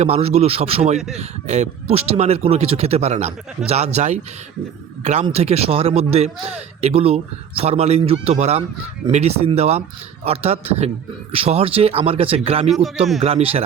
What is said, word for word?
মানুষগুলো সবসময় পুষ্টিমানের কোনো কিছু খেতে পারে না, যা যায় গ্রাম থেকে শহরের মধ্যে এগুলো ফরমালিনযুক্ত ভরা, মেডিসিন দেওয়া, অর্থাৎ শহর চেয়ে আমার কাছে গ্রামই উত্তম, গ্রামই সেরা।